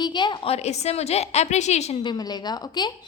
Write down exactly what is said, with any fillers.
ठीक है, और इससे मुझे अप्रिशिएशन भी मिलेगा। ओके,